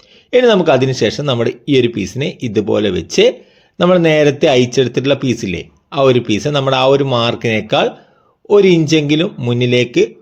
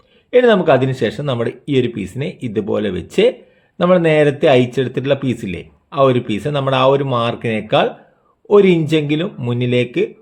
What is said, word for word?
ഇനി നമുക്ക് അതിന് ശേഷം നമ്മുടെ ഈ ഒരു പീസിനെ ഇതുപോലെ വെച്ച് നമ്മൾ നേരത്തെ അയച്ചെടുത്തിട്ടുള്ള പീസില്ലേ, ആ ഒരു പീസ് നമ്മുടെ ആ ഒരു മാർക്കിനേക്കാൾ ഒരു ഇഞ്ചെങ്കിലും മുന്നിലേക്ക്